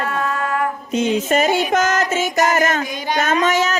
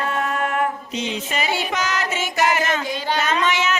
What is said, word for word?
तिसरी पत्रिका रामया